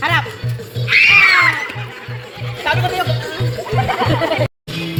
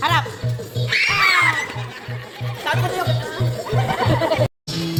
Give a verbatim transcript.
Harap. Sabi ko niyo.